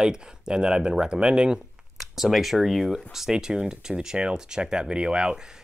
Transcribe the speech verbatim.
like and that I've been recommending. So make sure you stay tuned to the channel to check that video out.